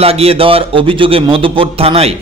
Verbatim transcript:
লাগিয়ে দেওয়ার অভিযোগে মধুপুর থানায়